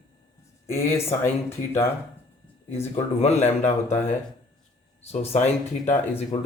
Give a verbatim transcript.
A sine theta is equal to one lambda होता है. So sine theta is equal